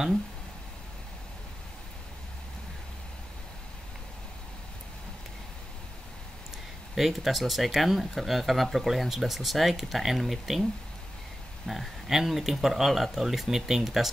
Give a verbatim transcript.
one. Oke, kita selesaikan karena perkuliahan sudah selesai, kita end meeting. Nah, end meeting for all atau leave meeting kita